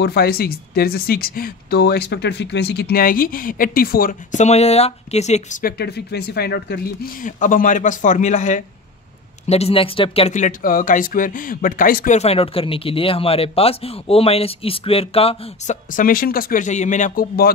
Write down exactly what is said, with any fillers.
Four five six there is a six, तो expected frequency कितनी आएगी एट्टी फोर। समझ आया कैसे एक्सपेक्टेड फ्रीक्वेंसी फाइंड आउट कर ली। अब हमारे पास फॉर्मूला है, that is next step calculate chi square. But chi square find out करने के लिए हमारे पास ओ माइनस ई स्क्वायर का समेशन का स्क्वायर चाहिए। मैंने आपको बहुत